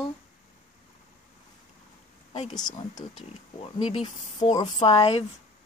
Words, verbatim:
I guess one, two, three, four. Maybe four or five